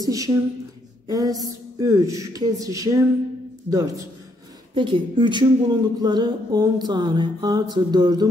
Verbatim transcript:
kesişim S üç kesişim dört. Peki üçün bulundukları on tane artı dördün